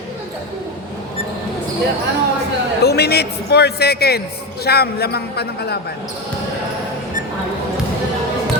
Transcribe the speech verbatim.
two minutes, four seconds. Siyam, lamang pa ng kalaban.